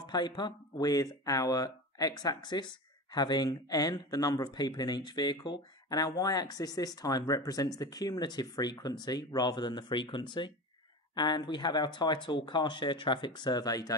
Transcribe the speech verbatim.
paper with our x-axis having n, the number of people in each vehicle, and our y-axis this time represents the cumulative frequency rather than the frequency. And we have our title, Car Share Traffic Survey Data.